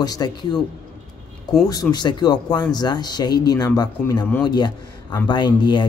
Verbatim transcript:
Mshtakiwa kuhusu mshtakiwa wa kwanza, shahidi namba kumi na moja ambaye ndiye